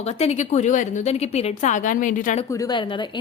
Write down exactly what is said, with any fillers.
മുഖത്ത് എനിക്ക് കുരു വരുന്നു, ഇതെനിക്ക് പീരിയഡ്സ് ആകാൻ വേണ്ടിയിട്ടാണ് കുരു വരുന്നത്